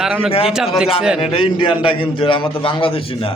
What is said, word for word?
কারণ গিটার দেখছেন এটা ইন্ডিয়ানটা কিন্তু আমাদের বাংলাদেশি না।